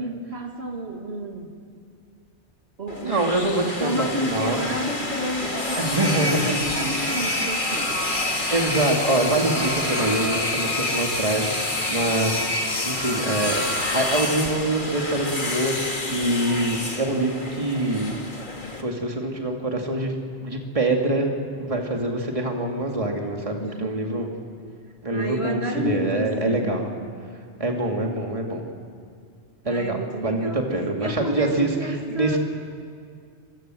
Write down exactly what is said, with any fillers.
Ração um. Não, eu não vou te contar aqui não. Exato, ó, vai repetir essa maneira, como você atrás, mas, enfim, é, é um livro que eu quero dizer e é um livro que, pô, se você não tiver um coração de, de pedra, vai fazer você derramar algumas lágrimas, sabe? Porque é um livro, é um livro bom de se ler, é, é legal. É bom, é bom, é bom. É legal, vale muito a pena. Machado de Assis, nesse